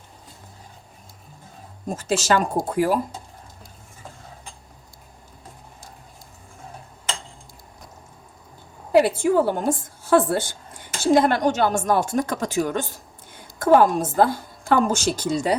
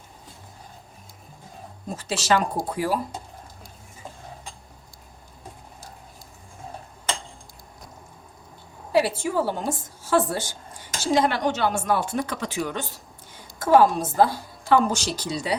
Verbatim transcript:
Muhteşem kokuyor. Evet, yuvalamamız hazır. Şimdi hemen ocağımızın altını kapatıyoruz. Kıvamımız da tam bu şekilde.